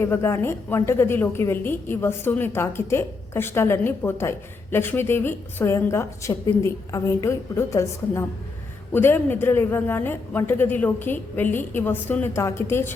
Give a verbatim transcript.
లేవగానే వంటగదిలోకి వెళ్ళి ఈ వస్తువుని తాకితే కష్టాలన్నీ పోతాయి. లక్ష్మీదేవి స్వయంగా చెప్పింది. అవేంటో ఇప్పుడు తెలుసుకుందాం. ఉదయం నిద్ర లేవగానే వంటగదిలోకి వెళ్ళి ఈ వస్తువుని తాకితే